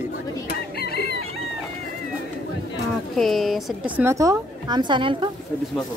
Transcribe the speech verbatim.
ኦኬ ስድስት መቶ ሃምሳ ነው ያልከው ስድስት መቶ